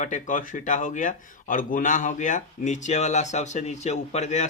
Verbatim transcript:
बटे cos theta हो गया और गुना हो गया, नीचे वाला सबसे नीचे ऊपर गया